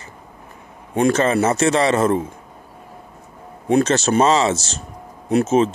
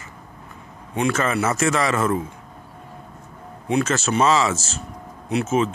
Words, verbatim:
उनका नातेदारहरू, उनका समाज उनको